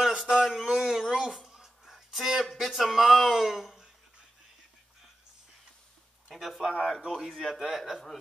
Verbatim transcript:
On a stunting moon roof. Ten bits of moan. Ain't that fly high, go easy after that? That's real.